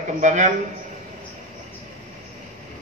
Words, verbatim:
perkembangan